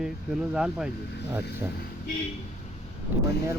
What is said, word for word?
केलं झालं पाहिजे. अच्छा. पण